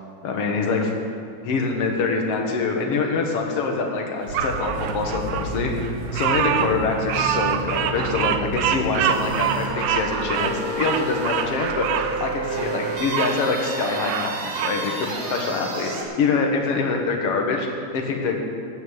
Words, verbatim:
I mean, he's like, he's in mid thirties now too. And you know, you know what sucks though is that like I still follow football so closely. So many of the quarterbacks are so garbage. So like I can see why someone like that thinks he has a chance. He also doesn't have a chance, but I can see it. Like these guys are like sky high confidence, right? Like they're professional athletes. Even if, even if like, they're garbage, they think that